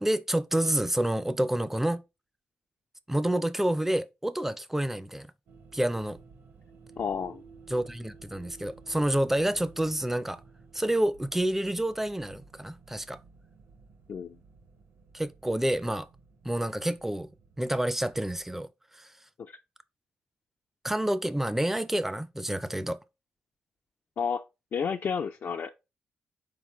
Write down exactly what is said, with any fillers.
で、ちょっとずつその男の子の、もともと恐怖で音が聞こえないみたいな、ピアノの状態になってたんですけど、その状態がちょっとずつなんか、それを受け入れる状態になるんかな確か。うん、結構で、まあ、もうなんか結構ネタバレしちゃってるんですけど、うん、感動系、まあ恋愛系かなどちらかというと。ああ、恋愛系なんですね、あれ。